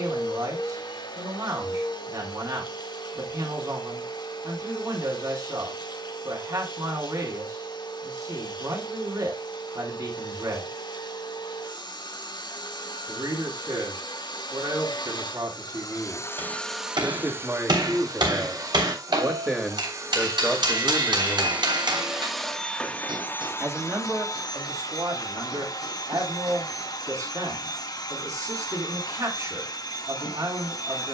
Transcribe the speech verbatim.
ceiling lights for the lounge, then went out, the panels on, and through the windows I saw, for a half-mile radius, the sea brightly lit by the beacon's red. The reader says, what else can the prophecy mean? Just as my accused had. What then does Doctor Newman mean? As a member of the squadron under Admiral D'Estaing, has assisted in the capture of the island of